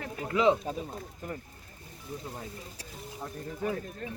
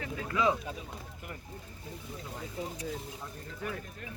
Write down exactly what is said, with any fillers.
উঠলো চলেন